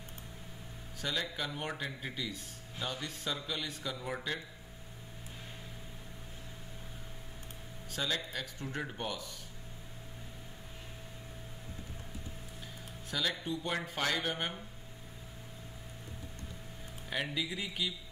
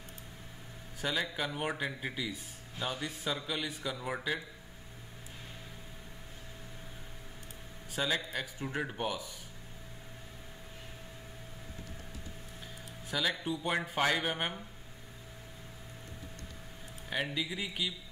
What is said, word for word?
Select convert entities. Now this circle is converted. Select extruded boss. Select two point five millimeters and degree keep